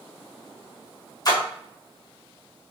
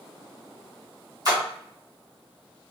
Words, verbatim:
(no speech)